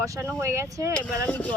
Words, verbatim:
বসানো হয়ে গেছে, এবার আমি